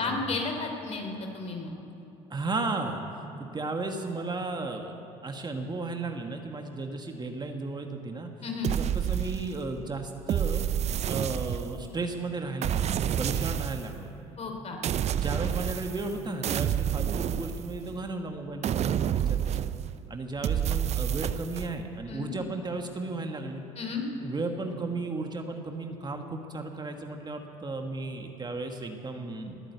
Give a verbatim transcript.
काम केलं का नेमकं तुम्ही मग? हां, तर त्यावेळेस मला असे अनुभव व्हायला लागले ना, की माझी जसजशी डेडलाईन जवळ येत होती ना, हं, हं. तसं मी अ, जास्त अ, स्ट्रेसमध्ये राहायला लागलो, परेशान राहायला लागलो. हो का? ज्यावेळेस माझ्याकडे वेळ होता, त्यावेळेस मी फालतू गोष्टीमध्ये तो घालवला मोबाईल आणि ज्यावेळेस मग अ, वेळ कमी आहे आणि हं. ऊर्जा पण त्यावेळेस कमी व्हायला लागली. हं. वेळ पण कमी, ऊर्जा पण कमी, काम खूप चालू करायचं म्हटल्यावर तर मी त्यावेळेस एकदम